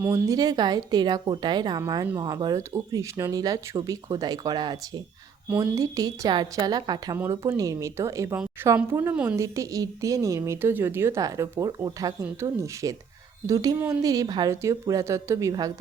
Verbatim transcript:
মন্দিরের গায়ে টেরাকোটায় রামায়ণ, মহাভারত ও কৃষ্ণলীলার ছবি খোদাই করা আছে। মন্দিরটি চারচালা কাঠামোর ওপর নির্মিত এবং সম্পূর্ণ মন্দিরটি ইট দিয়ে নির্মিত, যদিও তার ওপর ওঠা কিন্তু নিষেধ। দুটি মন্দিরই ভারতীয় পুরাতত্ত্ব বিভাগ